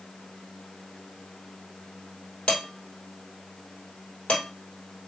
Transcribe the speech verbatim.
(no speech)